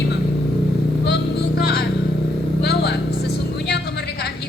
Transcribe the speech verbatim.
Pembukaan bahwa sesungguhnya kemerdekaan